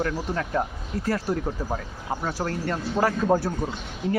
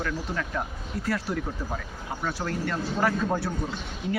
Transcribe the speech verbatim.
করে নতুন একটা ইতিহাস তৈরি করতে পারে। আপনারা সবাই ইন্ডিয়ান প্রোডাক্টকে বর্জন করুন।